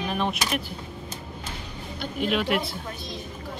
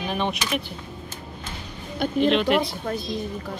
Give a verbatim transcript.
Не научит эти? Или вот эти? Позднее, мне кажется.